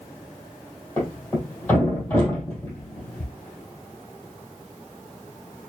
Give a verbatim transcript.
(no speech)